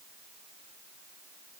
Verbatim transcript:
(no speech)